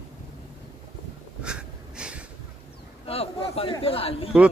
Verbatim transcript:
Puta